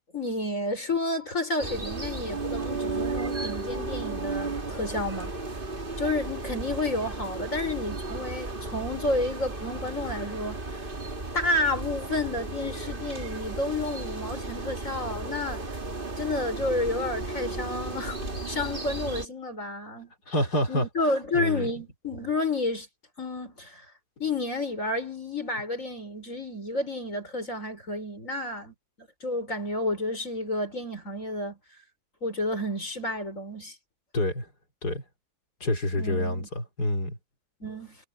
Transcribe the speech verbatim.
你说特效水平，那你也不能只说那种顶尖电影的特效嘛，就是你肯定会有好的，但是你成为从作为一个普通观众来说，大部分的电视电影你都用五毛钱特效，那真的就是有点太伤伤观众的心了吧？就就是你，比如说你，嗯，一年里边一一百个电影，只一个电影的特效还可以，那就感觉我觉得是一个电影行业的，我觉得很失败的东西。对对，确实是这个样嗯子。嗯。嗯。